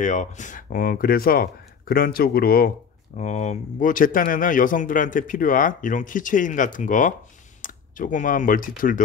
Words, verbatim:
어, 그래서 그런 쪽으로 어, 뭐 제 딴에는 여성들한테 필요한 이런 키체인 같은 거 조그만 멀티툴도